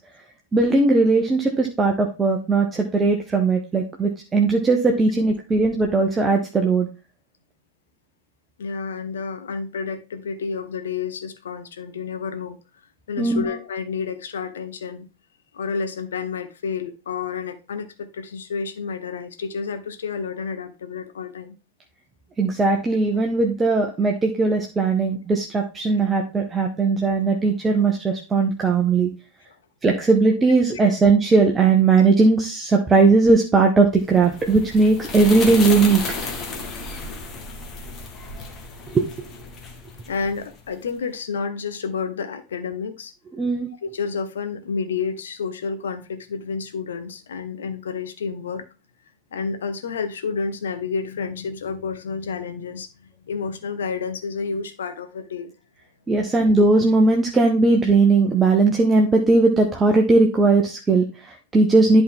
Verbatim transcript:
Building relationship is part of work, not separate from it, like which enriches the teaching experience but also adds the load. Yeah, and the unpredictability of the day is just constant. You never know when a Mm. student might need extra attention, or a lesson plan might fail, or an unexpected situation might arise. Teachers have to stay alert and adaptable at all times. Exactly, even with the meticulous planning, disruption happen, happens and a teacher must respond calmly. Flexibility is essential, and managing surprises is part of the craft, which makes every day unique. And I think it's not just about the academics. Mm. Teachers often mediate social conflicts between students and encourage teamwork, and also help students navigate friendships or personal challenges. Emotional guidance is a huge part of the day. Yes, and those moments can be draining. Balancing empathy with authority requires skill. Teachers need